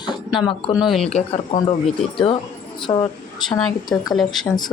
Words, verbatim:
ನಮ್ಮ ಅಕ್ಕನೂ ಇಲ್ಲಿಗೆ ಕರ್ಕೊಂಡು ಹೋಗಿದ್ದಿದ್ದು. ಸೊ ಚೆನ್ನಾಗಿತ್ತು ಕಲೆಕ್ಷನ್ಸು.